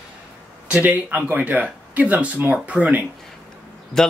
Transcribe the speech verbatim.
Today I'm going to give them some more pruning. The